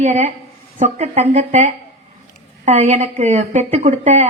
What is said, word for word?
சொக்க தங்கத்தை எனக்கு பெத்து கொடுத்த